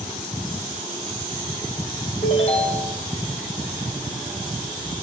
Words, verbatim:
(no speech)